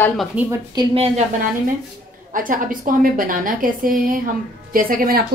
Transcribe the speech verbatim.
दाल मखनी के में बनाने में। अच्छा, अब इसको हमें बनाना कैसे है, हम जैसा कि मैंने आपको